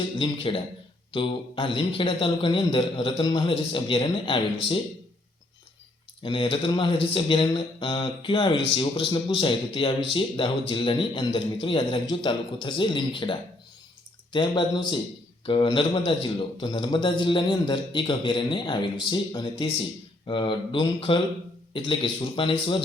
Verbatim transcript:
લીમખેડા, તો આ લીમખેડા તાલુકાની અંદર રતનમહાલ રીંછ અભયારણ્ય આવેલું છે. અને રતનમહાલ રીંછ અભયારણ્ય ક્યાં આવેલું છે એવો પ્રશ્ન પૂછાય તો તે આવ્યું છે દાહોદ જિલ્લાની અંદર. મિત્રો યાદ રાખજો, તાલુકો થશે લીમખેડા. ત્યારબાદનું છે કે નર્મદા જિલ્લો, તો નર્મદા જિલ્લાની અંદર એક અભયારણ્ય આવેલું છે અને તે છે ડુમખલ એટલે કે સુરપાનેશ્વર